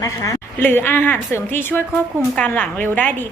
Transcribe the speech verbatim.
นะคะหรืออาหารเสริมที่ช่วยควบคุมการหลังเร็วได้ดี